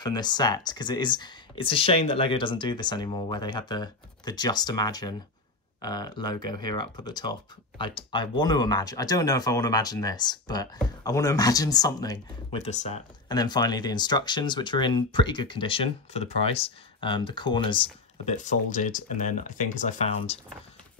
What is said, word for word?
from this set, because it is it's a shame that Lego doesn't do this anymore, where they have the the Just Imagine uh, logo here up at the top. I, I want to imagine, I don't know if I want to imagine this, but I want to imagine something with the set. And then finally the instructions, which are in pretty good condition for the price. Um, the corners a bit folded, and then I think, as I found